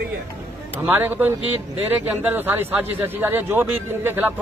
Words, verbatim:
हमारे को तो इनकी डेरे के अंदर जो सारी साजिश रची जा रही है, जो भी इनके खिलाफ